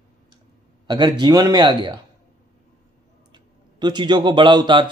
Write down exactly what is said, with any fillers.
अगर जीवन में आ गया तो चीज़ों को बड़ा उतार